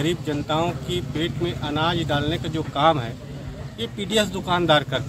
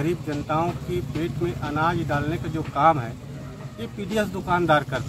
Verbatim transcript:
गरीब जनताओं की पेट में अनाज डालने का जो काम है ये पीडीएस दुकानदार करते हैं।